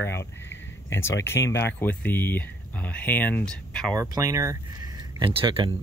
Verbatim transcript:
out. And so I came back with the uh, hand power planer and took a